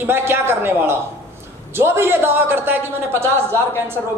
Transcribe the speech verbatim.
मैं क्या करने वाला हूं। जो भी ये दावा करता है कि मैंने पचास हजार कैंसर रोगी